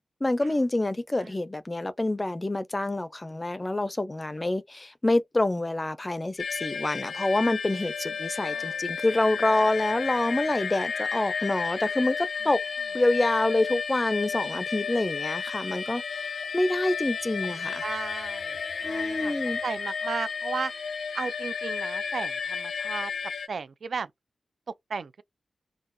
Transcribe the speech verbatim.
มันก็มีจริง ๆ นะที่เกิดเหตุแบบเนี้ย แล้วเป็นแบรนด์ที่มาจ้างเราครั้งแรก แล้วเราส่งงานไม่ ไม่ตรงเวลาภายใน สิบสี่ วันอะ เพราะว่ามันเป็นเหตุสุดวิสัยจริง ๆ คือเรารอแล้วรอเมื่อไหร่แดดจะออกหนอ แต่คือมันก็ตกยาว ๆ เลยทุกวัน สอง อาทิตย์ อะไรอย่างเงี้ยค่ะ มันก็ไม่ได้จริง ๆ อะค่ะ ได้ ใชอื่ค่ะ เข้าใจม มาก ๆ เพราะว่าเอาจริง ๆ นะ แสงธรรมชาติกับแสงที่แบบตกแต่งขึ้น